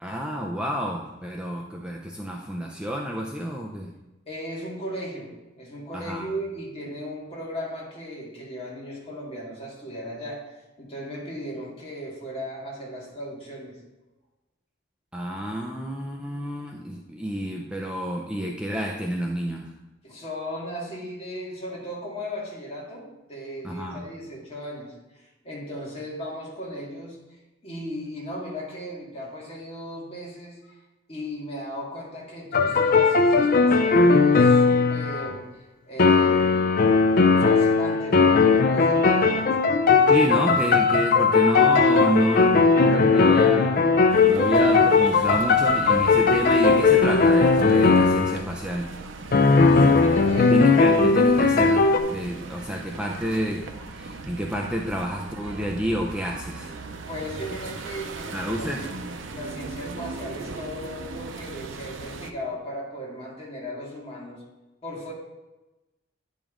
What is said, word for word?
Ah, wow. Pero, ¿qué, pero, ¿qué es una fundación, algo así o qué? Es un colegio, es un colegio Ajá. y tiene un programa que, que lleva niños colombianos a estudiar allá. Entonces me pidieron que fuera a hacer las traducciones. Ah, y, pero, ¿y qué edades tienen los niños? Son así de, sobre todo como de bachillerato, de diez a Ajá. dieciocho años. Entonces vamos con ellos y, y no, mira que ya pues he ido dos veces y me he dado cuenta que todos tienen así sus pasatiempos súper eh, fascinantes, ¿no? Y uno a veces le deja. Sí, ¿no? Que, que porque no, no, no, no había, no había profundizado mucho en, en ese tema y de qué se trata esto de la ciencia espacial. ¿Qué, qué ¿De tienes qué? que, qué tienes que hacer? De- o sea, ¿qué parte de- ¿en qué parte trabajas tú de allí o qué haces? Pues fíjate que, que la ciencia, ¿Traduces? la ciencia espacial es todo lo que se ha investigado para poder mantener a los humanos por fuera